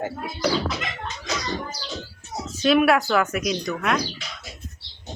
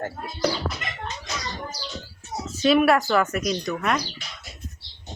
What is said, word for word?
আর কি। সিম গাছও আছে কিন্তু, হ্যাঁ